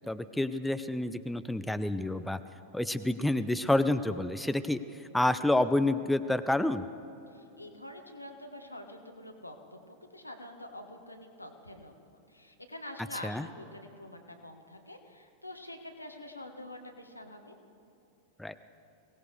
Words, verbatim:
তবে কেউ যদি আসলে নিজেকে নতুন গ্যালিলিও বা ওই যে বিজ্ঞানীদের ষড়যন্ত্র বলে, সেটা কি আসলে অবৈজ্ঞতার কারণ? এই ধরনের চূড়ান্ত বা ষড়যন্ত্রমূলক বক্তব্য কিন্তু সাধারণত অবৈজ্ঞানিক তথ্যের লক্ষণ। এখানে আসলে আচ্ছা, আলাদা বৈজ্ঞানিক প্রমাণটা কম থাকে। তো সেক্ষেত্রে আসলে সন্দেহ হওয়াটা বেশ স্বাভাবিক। রাইট।